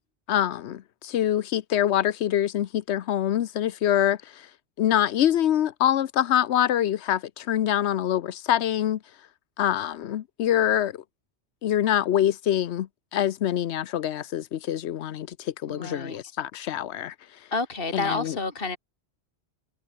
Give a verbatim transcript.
um, to heat their water heaters and heat their homes. And if you're not using all of the hot water, you have it turned down on a lower setting, um, you're you're not wasting as many natural gases because you're wanting to take a Right. luxurious hot shower. Okay, that And also kind of